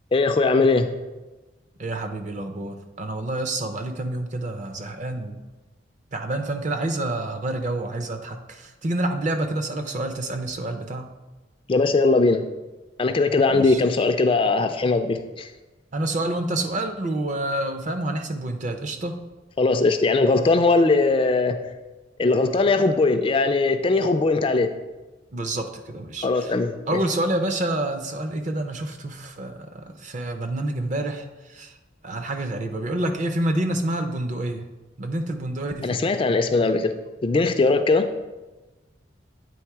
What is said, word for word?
ايه يا اخويا عامل ايه؟ ايه يا حبيبي الاخبار؟ انا والله لسه بقالي كام يوم كده زهقان تعبان فاهم كده، عايز اغير جو، عايز اضحك. تيجي نلعب لعبه كده، اسالك سؤال تسالني السؤال بتاع. يا باشا يلا بينا. انا كده كده عندي كام ماشي. سؤال كده هفحمك بيه. انا سؤال وانت سؤال و- وفاهم، وهنحسب بوينتات قشطه. خلاص قشطة، يعني الغلطان هو اللي الغلطان ياخد بوينت، يعني التاني ياخد بوينت عليه. بالظبط كده ماشي. خلاص امين اول ماشي. سؤال يا باشا، سؤال ايه كده انا شفته في في برنامج امبارح عن حاجه غريبه. بيقول لك ايه، في مدينه اسمها البندقيه، مدينه البندقيه دي انا فين؟ سمعت عن الاسم ده قبل كده، اديني اختيارات كده.